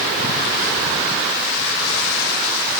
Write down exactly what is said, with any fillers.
(no speech)